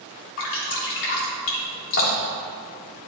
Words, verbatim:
(no speech)